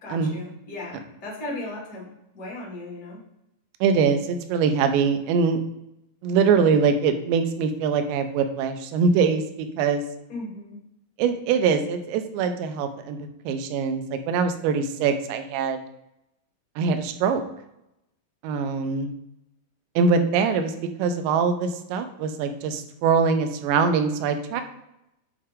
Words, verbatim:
Got Um, you. Yeah, uh that's gotta be a lot to weigh on you, you know? It is, it's really heavy, and literally, like, it makes me feel like I have whiplash some days because Mhm. it it is, it's it's led to health implications, like, when I was thirty-six, I had I had a stroke, um, and with that, it was because of all this stuff was, like, just swirling and surrounding, so I try